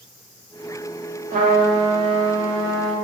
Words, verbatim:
(no speech)